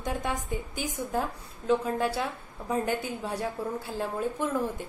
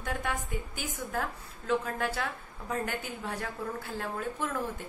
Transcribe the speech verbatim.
कमतरता असते ती सुद्धा लोखंडाच्या भांड्यातील भाज्या करून खाल्ल्यामुळे पूर्ण होते।